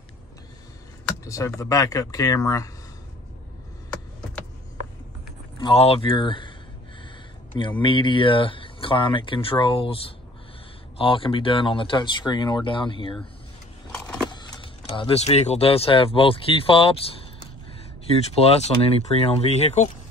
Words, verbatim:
Just have the backup camera, all of your, you know, media, climate controls, all can be done on the touch screen or down here. Uh, this vehicle does have both key fobs, huge plus on any pre-owned vehicle.